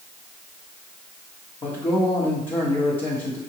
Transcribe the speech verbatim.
But go on and turn your attention to